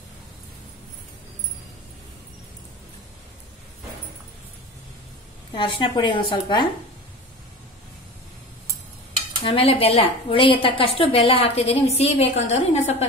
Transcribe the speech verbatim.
ಅರಿಶಿನ ಪುಡಿ ಒಂದು ಸ್ವಲ್ಪ, ಆಮೇಲೆ ಬೆಲ್ಲ, ಹುಳಿಗೆ ತಕ್ಕಷ್ಟು ಬೆಲ್ಲ ಹಾಕ್ತಿದ್ದೀನಿ. ಸಿಹಿ ಬೇಕು ಅಂದವರು ಇನ್ನ ಸ್ವಲ್ಪ